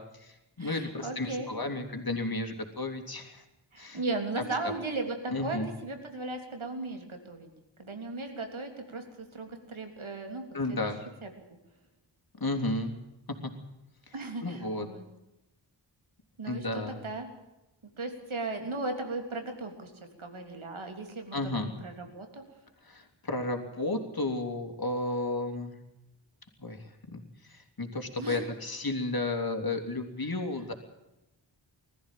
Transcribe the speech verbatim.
Ну или простыми Окей. словами, когда не умеешь готовить. Не, ну на самом деле вот такое ты Мгм. себе позволяешь, когда умеешь готовить. Когда не умеешь готовить, ты просто строго стреб э, ну, как следуешь М-да. рецепту. Мгм. Ну вот. Вот. Ну и что М-да. тогда? То есть, э, ну, это вы про готовку сейчас говорили, а если мы говорим Мгм. про работу? Про работу, ам, ой, н не то чтобы я так сильно, э, любил, да